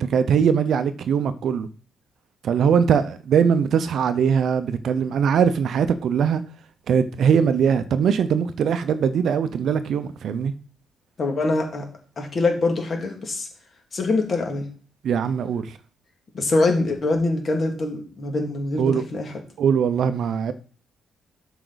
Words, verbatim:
فكانت هي ماليه عليك يومك كله. فاللي هو انت دايما بتصحى عليها بتتكلم، انا عارف ان حياتك كلها كانت هي ملياها. طب ماشي، انت ممكن تلاقي حاجات بديله قوي تملى لك يومك، فاهمني؟ طب انا ه- احكي لك برضو حاجه، بس بس من غير ما تتريق عليا. يا عم اقول. بس وعدني وعدني ان الكلام ده يفضل ما بيننا من غير ما قول. تحكي لاي حد. قول والله ما عيب.